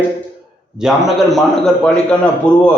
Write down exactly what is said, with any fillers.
જામનગર મહાનગરપાલિકાના પૂર્વ